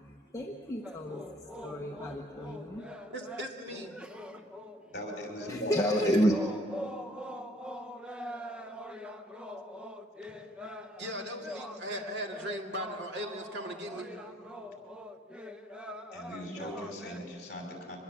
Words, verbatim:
Thank you, told us the story about the dream. This, this me. That was, it was, that was, it was. Yeah, that was me. I had, I had a dream about uh, aliens coming to get me. And we was joking, saying that you signed the contract.